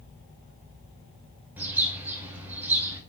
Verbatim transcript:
(no speech)